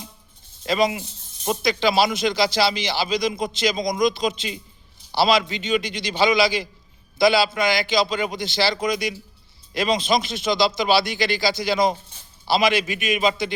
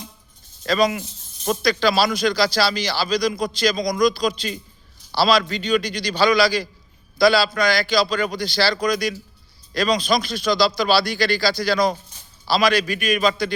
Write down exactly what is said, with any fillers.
এবং প্রত্যেকটা মানুষের কাছে আমি আবেদন করছি এবং অনুরোধ করছি, আমার ভিডিওটি যদি ভালো লাগে তাহলে আপনারা একে অপরের প্রতি শেয়ার করে দিন এবং সংশ্লিষ্ট দপ্তর বা আধিকারিকের কাছে যেন আমার এই ভিডিওর বার্তাটি